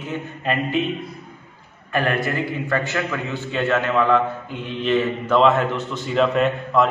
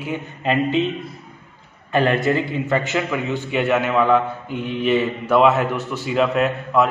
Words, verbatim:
Anti allergenic infection पर use किया जाने वाला ये दवा है दोस्तों, सिरप है। और